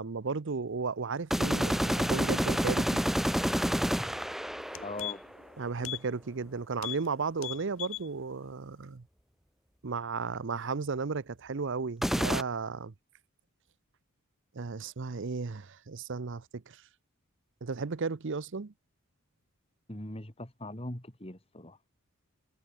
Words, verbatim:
اما برضو و- وعارف اه انا بحب كاروكي جدا، وكانوا عاملين مع بعض اغنيه برضو آه، مع مع حمزه نمره كانت حلوه قوي. اسمها آه، اسمها ايه؟ استنى هفتكر. انت بتحب كاروكي اصلا؟ مش بسمع لهم كتير الصراحة.